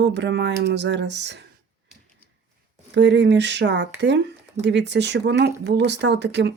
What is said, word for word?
Добре маємо зараз перемішати. Дивіться, щоб воно було стало таким